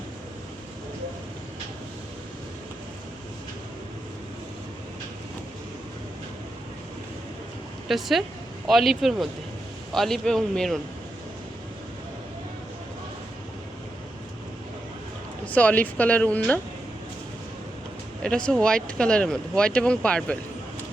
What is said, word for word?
এটা হচ্ছে অলিভের মধ্যে, অলিভ এবং মেরুন, হচ্ছে অলিভ কালার উন্না। এটা হচ্ছে হোয়াইট কালারের মধ্যে, হোয়াইট এবং পার্পল।